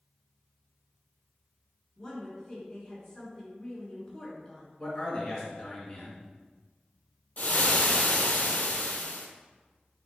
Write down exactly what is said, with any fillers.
One would think they had something really important on. What are they? Asked the dying man.